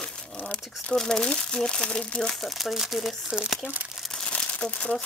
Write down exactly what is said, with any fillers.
текстурный лист не повредился при пересылке, что просто